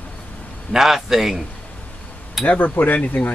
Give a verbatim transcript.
Nothing. Never put anything on